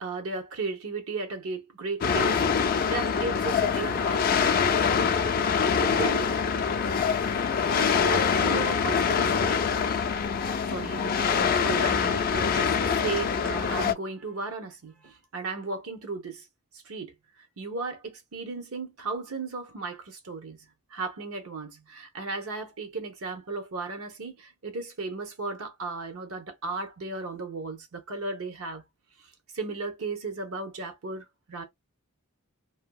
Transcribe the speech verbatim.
uh, their creativity at a great, great pace that makes the city powerful. Sorry, say uh, I'm going to Varanasi and I'm walking through this street. You are experiencing thousands of micro stories happening at once. And as I have taken example of Varanasi, it is famous for the uh, you know the, the art there on the walls, the color they have. Similar case is about Jaipur,